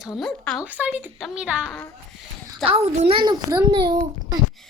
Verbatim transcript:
저는 아홉 살이 됐답니다. 아우, 누나는 부럽네요.